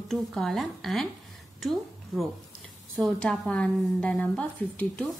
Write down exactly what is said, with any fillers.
two column and two row. So top on the number fifty-two.